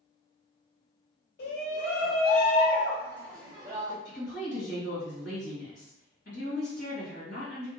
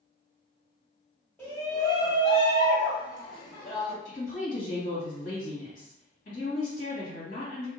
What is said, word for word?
She complained to Jango of his laziness, and he only stared at her, not understanding